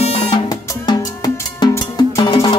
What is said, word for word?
(no speech)